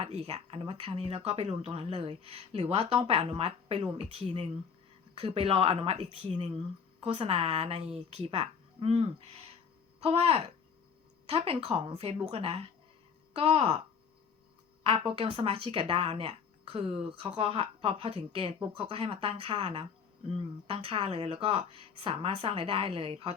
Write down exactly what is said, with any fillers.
อีกอะอนุมัติครั้งนี้แล้วก็ไปรวมตรงนั้นเลยหรือว่าต้องไปอนุมัติไปรวมอีกทีนึงคือไปรออนุมัติอีกทีนึงโฆษณาในคลิปอะอืมเพราะว่าถ้าเป็นของ Facebook อะนะก็อาโปรแกรมสมาชิกกับดาวเนี่ยคือเขาก็พอพอถึงเกณฑ์ปุ๊บเขาก็ให้มาตั้งค่านะอืมตั้งค่าเลยแล้วก็สามารถสร้างรายได้เลยพอ